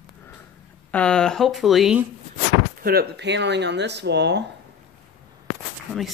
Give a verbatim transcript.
uh, hopefully put up the paneling on this wall. Let me